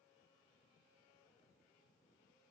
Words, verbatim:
(no speech)